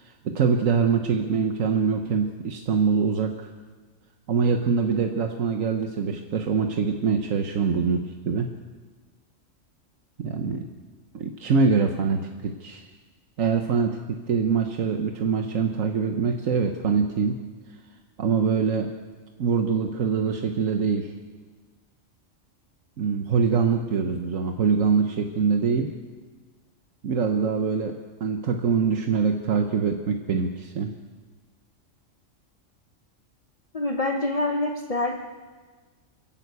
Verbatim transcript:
E, tabii ki de her maça gitme imkanım yok. Hem İstanbul'a uzak. Ama yakında bir deplasmana geldiyse Beşiktaş, o maça gitmeye çalışırım bugünkü gibi. Yani kime göre fanatiklik? Eğer fanatiklik değil, maçları, bütün maçlarını takip etmekse evet fanatiyim. Ama böyle vurdulu kırdılı şekilde değil. Hmm, holiganlık diyoruz biz ona. Holiganlık şeklinde değil. Biraz daha böyle hani takımını düşünerek takip etmek benimkisi. Tabii bence her hepsi her